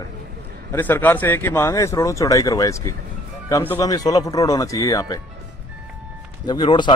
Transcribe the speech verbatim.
अरे सरकार से एक ही मांग है, इस रोड को चौड़ाई करवाए इसकी, कम तो कम ये सोलह फुट रोड होना चाहिए यहाँ पे, जबकि रोड